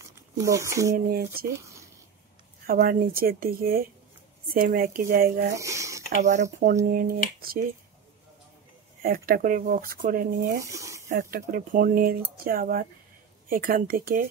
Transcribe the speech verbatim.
Box নিয়ে নিয়েছি। আবার নিচের দিকে সেম একই জায়গায় আবারও ফোন নিয়ে নিচ্ছি। একটা করে বক্স করে নিয়ে একটা করে ফোন নিয়ে নিচ্ছি। আবার এখান থেকে